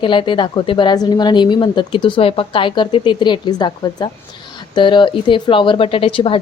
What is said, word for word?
केलाय ते दाखवते. बऱ्याच जणी मला नेहमी म्हणतात की तू स्वयंपाक काय करते ते तरी ॲटलीस्ट दाखवत जा. तर इथे फ्लॉवर बटाट्याची भाजी